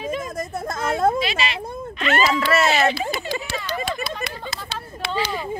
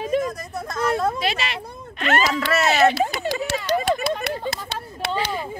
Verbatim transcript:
three hundred.